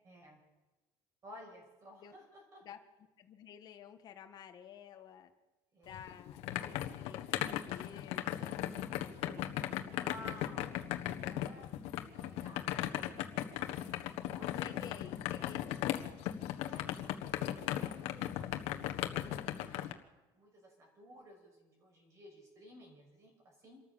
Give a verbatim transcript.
É, olha só. Eu da fita do Rei Leão que era amarela, da É. Bela e a Fera. Uau, era fantástico. Peguei, peguei bastante. Você tem muitas assinaturas hoje em hoje em dia de streaming, assim assim?